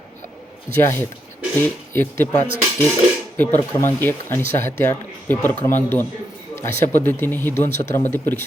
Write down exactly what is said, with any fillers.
जे आहेत ते एक ते पाच एक पेपर क्रमांक एक आणि सहा ते आठ पेपर क्रमांक दोन अशा पद्धतीने ही दोन सत्रामध्ये परीक्षा